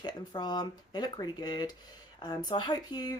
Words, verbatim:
get them from. They look really good. Um, so I hope you